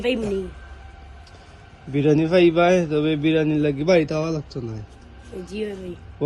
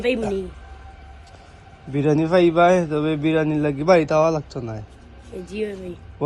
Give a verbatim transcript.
বেমনি বিরিয়ানি ভাই ভাই তবে বিরিয়ানি লাগি বাড়িতে আওয়া লাগতো না জি ভাই।